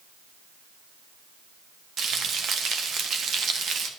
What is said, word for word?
(no speech)